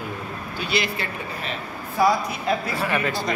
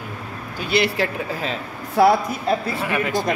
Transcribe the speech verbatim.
तो ये इसका है, साथ ही एपिक्स को